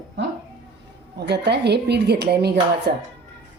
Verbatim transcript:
हां मग आता हे पीठ घेतलं आहे मी गव्हाचं.